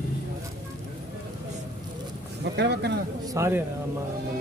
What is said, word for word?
सारे